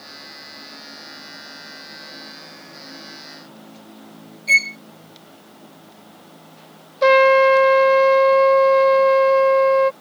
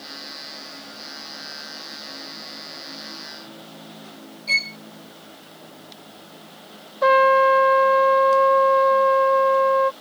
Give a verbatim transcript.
(no speech)